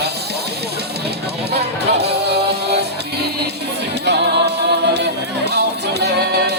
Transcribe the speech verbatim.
Just be secure, out to let